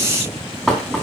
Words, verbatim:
(no speech)